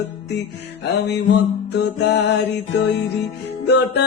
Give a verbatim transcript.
সত্যি আমি মত্ত তারি তৈরি দোটা